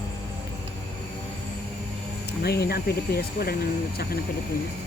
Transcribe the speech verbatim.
Mahina ang Pilipinas ko, lang nanonood sa akin ng Pilipinas.